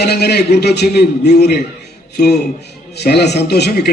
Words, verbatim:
గుర్తొచ్చింది మీ ఊరే. సో చాలా సంతోషం. ఇక్కడ